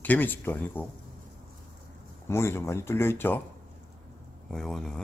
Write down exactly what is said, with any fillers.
개미집도 아니고 구멍이 좀 많이 뚫려 있죠. 이거는